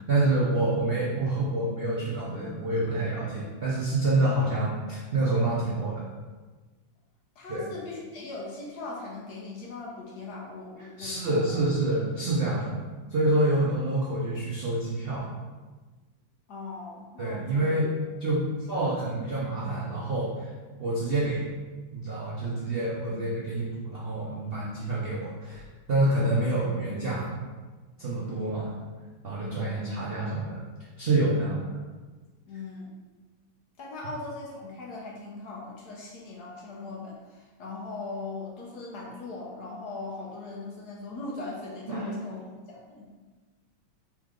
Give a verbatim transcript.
但是我没我我没有去搞这个，我也不太了解。但是是真的，好像那个时候闹挺火的。对，它是必须得有机票才能给你机票的补贴吧？我我我查是过。是是是这样的，所以说有很多 local 就去收机票。哦，那对，因为就报了可能比较麻烦，然后我直接给你，你知道吧？就直接我直接给你补，然后你把你机票给我，但是可能没有原价这么多嘛，然后就赚一点差价什么的，是有这样的。嗯。但它澳洲这一场开的还挺好的，去了悉尼，然后去了墨尔本，然后都是满座，然后好多人都是那种路转粉的价钱，我跟你讲的。